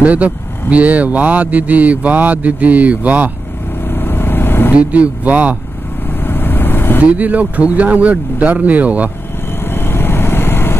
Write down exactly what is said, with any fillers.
नहीं तो ये वाह दीदी, वाह दीदी, वाह दीदी, वाह दीदी। लोग ठुक जाए मुझे डर नहीं होगा।